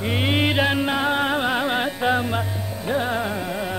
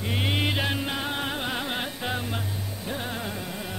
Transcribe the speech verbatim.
ईरना